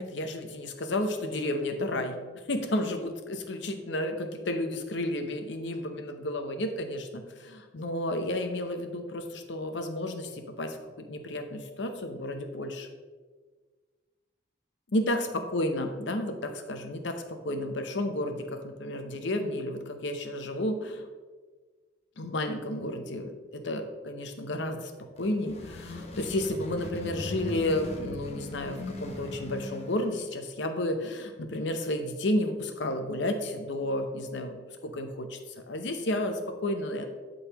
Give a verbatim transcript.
Я же ведь и не сказала, что деревня- это рай, и там живут исключительно какие-то люди с крыльями и нимбами над головой. Нет, конечно. Но я имела в виду просто, что возможностей попасть в какую-то неприятную ситуацию в городе больше. Не так спокойно, да, вот так скажем, не так спокойно в большом городе, как, например, в деревне или вот как я сейчас живу в маленьком городе. Это, конечно, гораздо спокойнее. То есть если бы мы, например, жили, ну, не знаю, в каком-то очень большом городе сейчас, я бы, например, своих детей не выпускала гулять до, не знаю, сколько им хочется. А здесь я спокойно, э